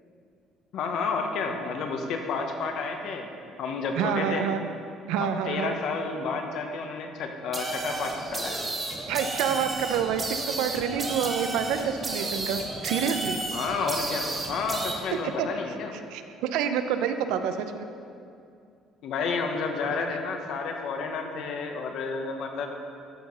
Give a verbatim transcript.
हाँ हाँ, और क्या, मतलब उसके पांच पार्ट आए थे हम जब हाँ छोटे हाँ थे। हाँ हाँ अब हाँ तेरह हाँ। साल बाद जाके उन्होंने छठ अ, छठा पार्ट निकाला है। भाई क्या बात कर रहे हो भाई, सिक्स पार्ट रिलीज हुआ भाई फाइनल डेस्टिनेशन का, सीरियसली? हाँ और क्या। हाँ सच में, तुम्हें पता नहीं है क्या? भाई मेरे को नहीं पता था सच में। भाई हम जब जा रहे थे ना, सारे फॉरेनर थे और मतलब